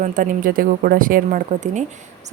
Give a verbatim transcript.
ಅಂತ ನಿಮ್ಮ ಜೊತೆಗೂ ಕೂಡ ಶೇರ್ ಮಾಡ್ಕೋತೀನಿ.